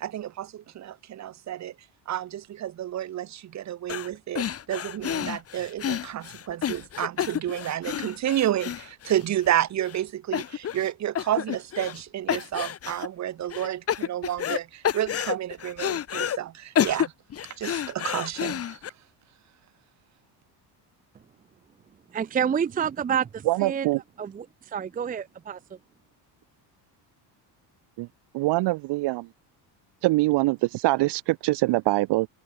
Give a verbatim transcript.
I think Apostle Kennel said it, um, just because the Lord lets you get away with it doesn't mean that there isn't consequences um, to doing that. And then continuing to do that, you're basically, you're you're causing a stench in yourself um, where the Lord can no longer really come in agreement with yourself. Yeah, just a caution. And can we talk about the one sin of, of, sorry, go ahead, Apostle. One of the, um, to me, one of the saddest scriptures in the Bible